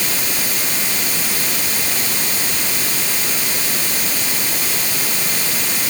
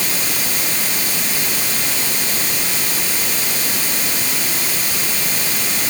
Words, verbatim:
(no speech)